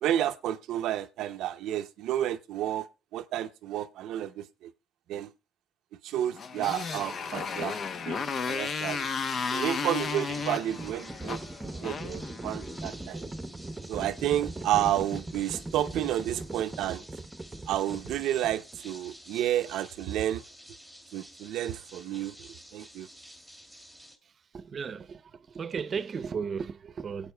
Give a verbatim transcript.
when you have control over your time, that yes, you know when to work, what time to work, and all of those things, then it shows you are um, you are fulfilled. Understand? So income is very valuable when you want to get one in that time. So I think I will be stopping on this point, and I would really like to hear and to learn to, to learn from you. Thank you. Yeah. Okay, thank you for for